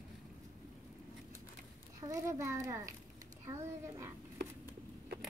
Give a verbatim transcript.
Tell it about us. Tell it about.